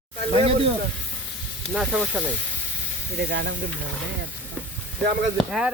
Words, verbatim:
না সমস্যা নাই এটা গান আমাকে মনে আছে